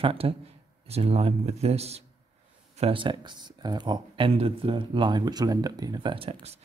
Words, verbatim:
tractor is in line with this vertex, uh, or end of the line, which will end up being a vertex.